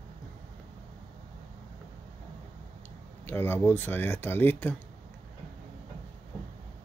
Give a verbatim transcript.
Ya la bolsa ya está lista.